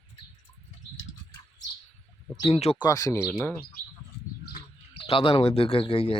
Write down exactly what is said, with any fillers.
তিন চোখ কাশি নেবে না কাদার মধ্যে গিয়ে